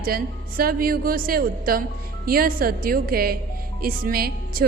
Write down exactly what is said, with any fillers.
जन सब युगों से उत्तम यह सतयुग है। इसमें